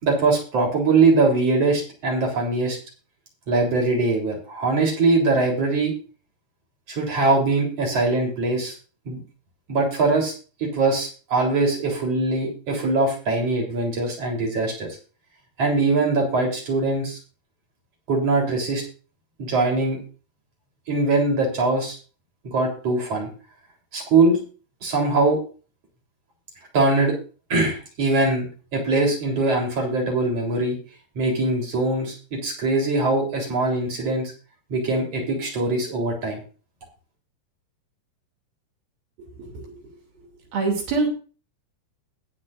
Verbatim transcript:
That was probably the weirdest and the funniest library day ever. Honestly, the library should have been a silent place, but for us, it was always a fully a full of tiny adventures and disasters. And even the quiet students could not resist joining in when the chaos got too fun. School somehow turned even a place into an unforgettable memory making zones. It's crazy how a small incident became epic stories over time. I still